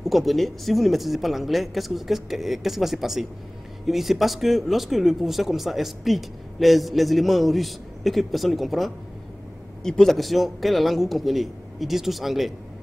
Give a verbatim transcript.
Vous comprenez? Si vous ne maîtrisez pas l'anglais, qu'est-ce que, qu'est-ce, qu'est-ce qui va se passer? C'est parce que lorsque le professeur comme ça explique les, les éléments en russe et que personne ne comprend, il pose la question, quelle est la langue vous comprenez? Ils disent tous anglais.